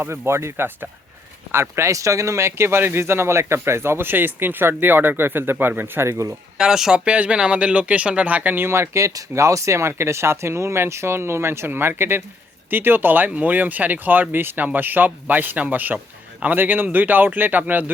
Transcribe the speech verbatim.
হবে বডির কাজটা। আর প্রাইসটাও কিন্তু একেবারে রিজনেবল একটা প্রাইস, অবশ্যই স্ক্রিনশট দিয়ে অর্ডার করে ফেলতে পারবেন শাড়িগুলো। তারা শপে আসবেন, আমাদের লোকেশনটা ঢাকা নিউ মার্কেট গাউসিয়া মার্কেটের সাথে নূর ম্যানশন, নূর ম্যানশন মার্কেটের তৃতীয় তলায় মরিয়ম শাড়ি ঘর বিশ নাম্বার শপ, বাইশ নাম্বার শপ। আমাদের কিন্তু দুইটা আউটলেট, আপনারা